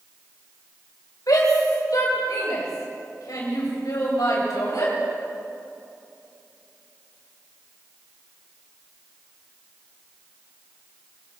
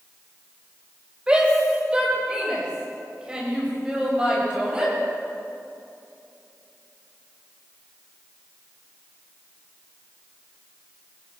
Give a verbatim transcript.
mister Penis, can you fill my donut?